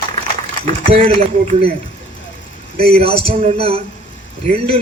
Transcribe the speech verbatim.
ముప్పై ఏడు కోట్లునే అంటే ఈ రాష్ట్రంలో ఉన్న రెండు